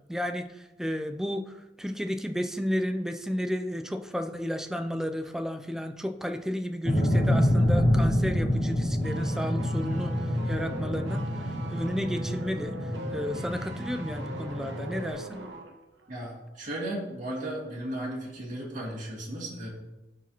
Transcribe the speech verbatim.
Yani e, bu Türkiye'deki besinlerin besinleri e, çok fazla ilaçlanmaları falan filan çok kaliteli gibi gözükse de aslında kanser yapıcı risklerin, sağlık sorunu yaratmalarının önüne geçilmeli. E, sana katılıyorum yani bu konularda. Ne dersin? Ya şöyle, bu arada benimle aynı fikirleri paylaşıyorsunuz. Ee,